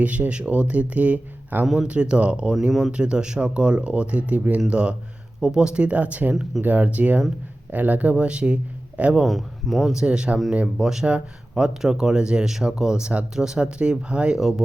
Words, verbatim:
বিশেষ অতিথি, আমন্ত্রিত ও নিমন্ত্রিত সকল অতিথিবৃন্দ, উপস্থিত আছেন গার্জিয়ান, এলাকাবাসী এবং মঞ্চের সামনে বসা অত্র কলেজের সকল ছাত্রছাত্রী ভাই ও